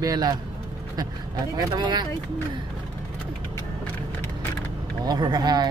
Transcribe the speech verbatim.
Bella. Pakita mo nga. Alright.